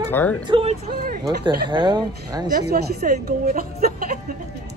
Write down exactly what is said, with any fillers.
Heart? Towards heart. What the hell? I didn't That's see why that. She said go it outside.